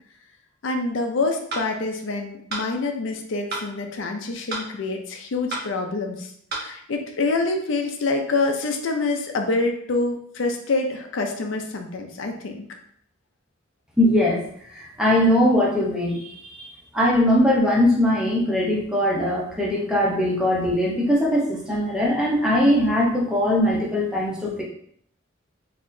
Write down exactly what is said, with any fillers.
And the worst part is when minor mistakes in the transition creates huge problems. It really feels like a system is built to frustrate customers sometimes, I think. Yes, I know what you mean. I remember once my credit card uh, credit card bill got delayed because of a system error, and I had to call multiple times to fix.